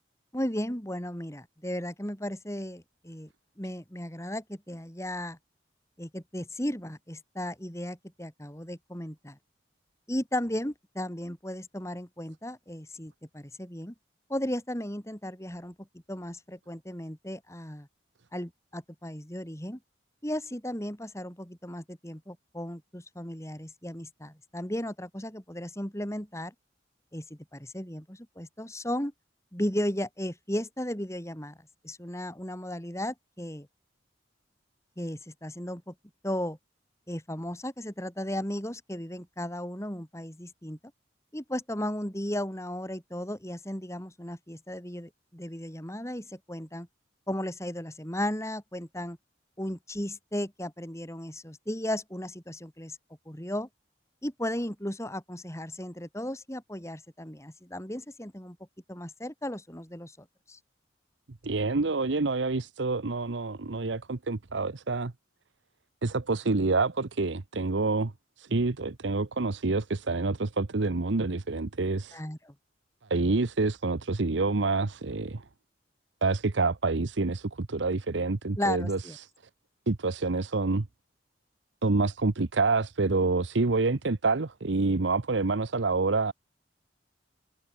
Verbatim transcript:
Muy bien, bueno, mira, de verdad que me parece, eh, me me agrada que te haya eh, que te sirva esta idea que te acabo de comentar. Y también también puedes tomar en cuenta, eh, si te parece bien, podrías también intentar viajar un poquito más frecuentemente a al a tu país de origen, y así también pasar un poquito más de tiempo con tus familiares y amistades. También otra cosa que podrías implementar, eh, si te parece bien, por supuesto, son videolla eh, fiesta de videollamadas. Es una una modalidad que que se está haciendo un poquito, eh, famosa, que se trata de amigos que viven cada uno en un país distinto, y pues toman un día, una hora y todo, y hacen, digamos, una fiesta de video de videollamada y se cuentan cómo les ha ido la semana, cuentan un chiste que aprendieron esos días, una situación que les ocurrió, y pueden incluso aconsejarse entre todos y apoyarse también. Así también se sienten un poquito más cerca los unos de los otros. Entiendo, oye, no había visto, no, no, no había contemplado esa, esa posibilidad porque tengo, sí, te- tengo conocidos que están en otras partes del mundo, en diferentes Claro, países, con otros idiomas. Eh, sabes que cada país tiene su cultura diferente, claro, entonces así las es. situaciones son, son más complicadas, pero sí, voy a intentarlo y me voy a poner manos a la obra